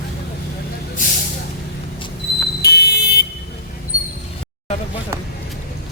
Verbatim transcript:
बस